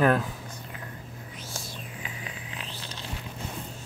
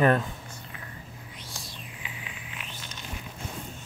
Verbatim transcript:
Yeah.